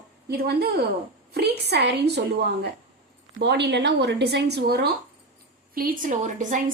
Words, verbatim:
இது வந்து ஃப்ரீக் சாரின்னு சொல்லுவாங்க. பாடியில எல்லாம் ஒரு டிசைன்ஸ் வரும், ஃபிளீட்ஸ்ல ஒரு டிசைன்ஸ்